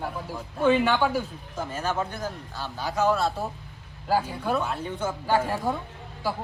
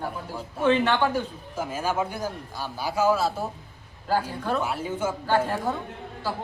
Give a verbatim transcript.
ના પાડ દઉં કોઈ ના પાડ દઉં છું તમે ના પાડ દો આમ ના ખાઓ ના તો રાખે ખરો પાલ લેવું છો રાખે ખરો